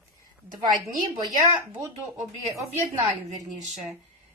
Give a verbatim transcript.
два дні, бо я буду об'єднаю, вірніше,